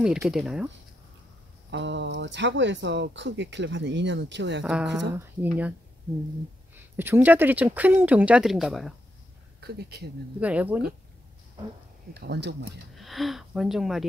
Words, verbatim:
이렇게 되나요? 어, 자고에서 크게 키려면 한 이 년은 키워야 좀 아, 크죠? 이 년. 음. 종자들이 좀 큰 종자들인가 봐요. 크게 키우면. 이건 에보니? 그러니까 원종말이야. 원종말이.